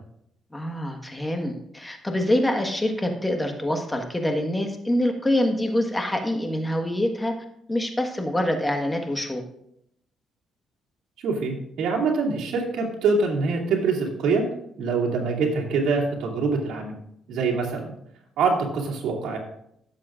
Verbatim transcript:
آه فهمت. طب إزاي بقى الشركة بتقدر توصّل كده للناس إن القيم دي جزء حقيقي من هويتها مش بس مجرد إعلانات وشو؟ شوفي، هي عامة الشركة بتقدر إن هي تبرز القيم لو دمجتها كده في تجربة العميل، زي مثلا عرض قصص واقعية